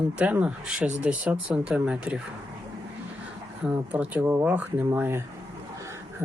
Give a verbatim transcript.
Антенна шістдесят сантиметрів. Противоваг немає.